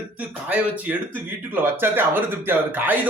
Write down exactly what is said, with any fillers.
எடுத்து காய வச்சு எடுத்து வீட்டுக்குள்ள வச்சாதே அவரு திருப்தி ஆகுது. காகிதம்